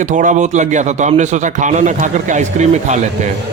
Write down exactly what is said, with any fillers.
थोड़ा बहुत लग गया था तो हमने सोचा खाना ना खा करके आइसक्रीम में खा लेते हैं।